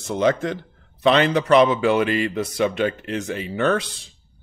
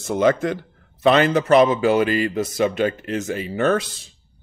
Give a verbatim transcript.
selected. Find the probability the subject is a nurse.